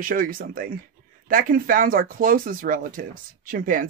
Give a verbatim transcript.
show you something. That confounds our closest relatives, chimpanzees.